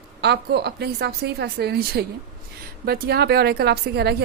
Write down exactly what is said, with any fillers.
आपको अपने हिसाब से ही फैसले लेने चाहिए। बट यहाँ पे ऑरेकल आपसे कह रहा है कि